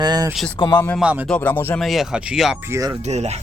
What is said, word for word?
E, wszystko mamy, mamy. Dobra, możemy jechać. Ja pierdyle.